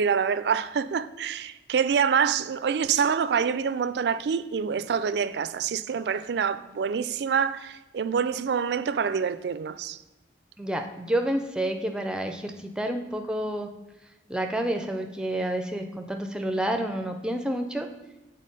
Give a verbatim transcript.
la verdad. Qué día más. Hoy es sábado, ha llovido un montón aquí y he estado todo el día en casa. Así es que me parece una buenísima, un buenísimo momento para divertirnos. Ya, yo pensé que para ejercitar un poco la cabeza, porque a veces con tanto celular uno no piensa mucho,